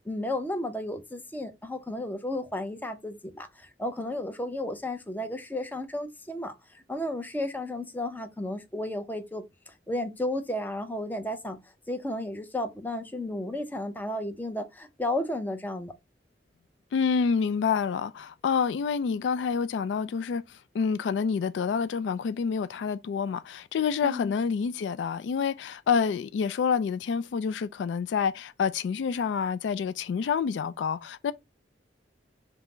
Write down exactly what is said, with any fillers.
嗯，没有那么的有自信，然后可能有的时候会怀疑一下自己吧。然后可能有的时候，因为我现在处在一个事业上升期嘛，然后那种事业上升期的话，可能是我也会就有点纠结啊，然后有点在想自己可能也是需要不断的去努力才能达到一定的标准的这样的。嗯，明白了。嗯，因为你刚才有讲到，就是，嗯，可能你的得到的正反馈并没有他的多嘛，这个是很嗯能理解的。因为，呃，也说了，你的天赋就是可能在呃情绪上啊，在这个情商比较高。那